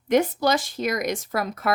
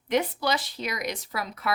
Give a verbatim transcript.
This blush here is from Car